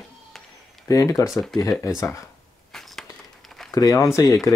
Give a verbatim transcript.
Paint कर सकते हैं। ऐसा क्रेयॉन से ये